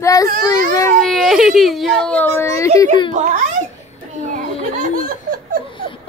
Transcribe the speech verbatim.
Best sleep every age. Your butt? Yeah.